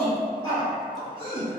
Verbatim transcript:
(no speech)